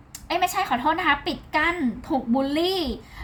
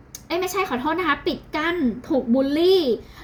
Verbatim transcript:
เอ้ยไม่ใช่ขอโทษนะคะปิดกั้นถูกบูลลี่